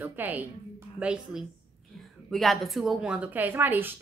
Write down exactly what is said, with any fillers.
Okay, basically, we got the two oh ones. Okay, somebody